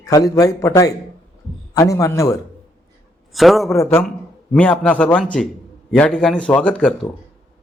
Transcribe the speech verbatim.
खालिदभाई पठाईत आणि मान्यवर, सर्वप्रथम मी आपणा सर्वांचे या ठिकाणी स्वागत करतो.